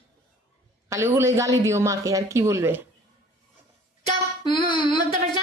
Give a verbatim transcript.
খালি ওগুলোই গালি দিও মাকে, আর কি বলবে? চাপ